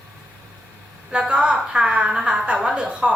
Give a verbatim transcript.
แล้วก็ทานะคะแต่ว่าเหลือขอบ